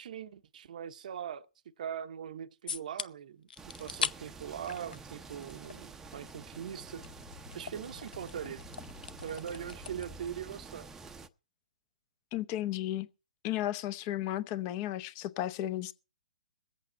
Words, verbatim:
Aparentemente, mas sei lá, ficar no movimento pendular, né? Ficar bastante tempo lá, tempo lá em conquista. Acho que ele não se importaria. Na verdade, eu acho que ele até iria gostar. Entendi. Em relação à sua irmã também, eu acho que seu pai seria res